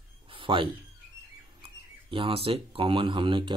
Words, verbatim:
Five. यहाँ से common हमने क्या